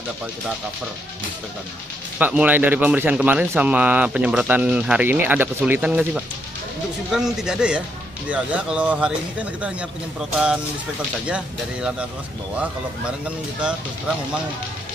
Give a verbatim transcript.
dapat kita cover disinfektan. Pak, mulai dari pembersihan kemarin sama penyemprotan hari ini ada kesulitan nggak sih Pak? Untuk kesulitan tidak ada ya, tidak ada. Kalau hari ini kan kita hanya penyemprotan disinfektan saja dari lantai atas ke bawah. Kalau kemarin kan kita terus terang memang